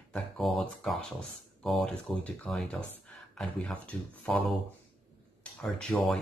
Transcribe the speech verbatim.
that God's got us. God is going to guide us, and we have to follow our joy